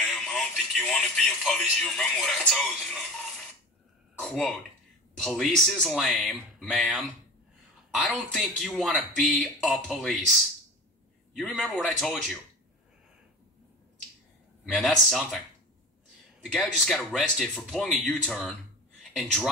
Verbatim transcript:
I don't think you want to be a police. You remember what I told you, though. Quote, police is lame, ma'am. I don't think you want to be a police. You remember what I told you. Man, that's something. The guy who just got arrested for pulling a U-turn and driving